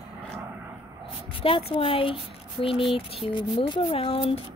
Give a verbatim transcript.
That's why we need to move around